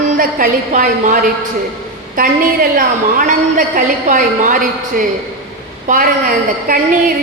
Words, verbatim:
ஆனந்த களிப்பாய் மாறிற்று. கண்ணீரெல்லாம் ஆனந்த களிப்பாய் மாறிற்று. பாருங்கள், இந்த கண்ணீர்